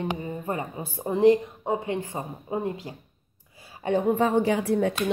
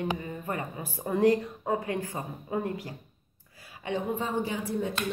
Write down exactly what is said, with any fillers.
Euh, voilà, on, on est en pleine forme, on est bien. Alors, on va regarder maintenant